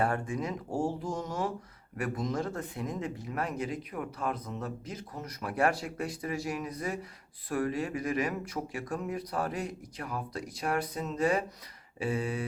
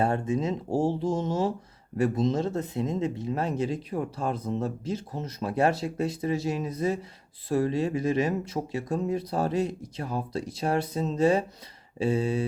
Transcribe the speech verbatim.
derdinin olduğunu ve bunları da senin de bilmen gerekiyor tarzında bir konuşma gerçekleştireceğinizi söyleyebilirim. Çok yakın bir tarih, iki hafta içerisinde. Ee,